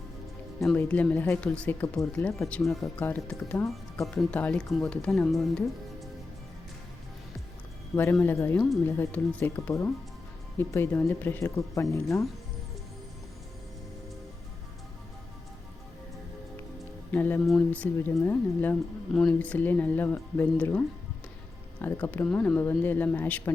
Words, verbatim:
நம்ம இதில் மிளகாய் தூள் சேர்க்க போகிறதில்ல, பச்சை மிளகாய் காரத்துக்கு தான். அதுக்கப்புறம் தாளிக்கும் போது தான் நம்ம வந்து வரமிளகாயும் மிளகாய் தூளும் சேர்க்க போகிறோம். இப்போ இதை வந்து ப்ரெஷர் குக் பண்ணிடலாம். நல்லா மூணு விசில் விடுங்க. நல்லா மூணு விசில்லே நல்லா வெந்துடும். அதுக்கப்புறமா நம்ம வந்து எல்லாம் மேஷ் பண்ணி